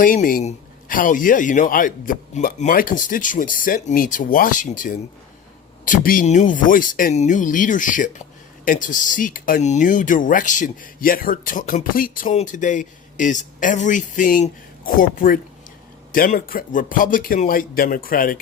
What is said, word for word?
claiming how, yeah, you know, I the, my, my constituents sent me to Washington to be new voice and new leadership and to seek a new direction. Yet her to- complete tone today is everything corporate, Democrat, Republican-like Democratic,